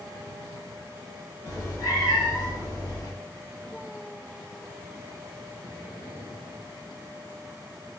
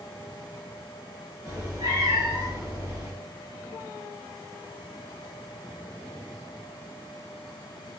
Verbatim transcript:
(no speech)